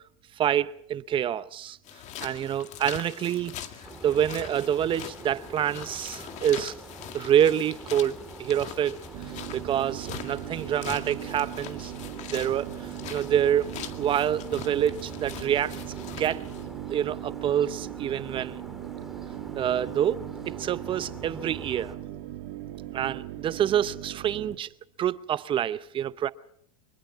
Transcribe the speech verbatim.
fight in chaos. And you know, ironically, the vin- uh, the village that plans is rarely called heroic because nothing dramatic happens. There, were, you know, there while the village that reacts get you know a pulse even when uh, though it suffers every year. And this is a s- strange truth of life. You know, pra-